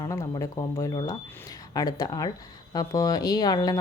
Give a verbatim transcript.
ആണ് നമ്മുടെ കോംബോയിലുള്ള അടുത്ത ആൾ. അപ്പോൾ ഈ ആളിനെ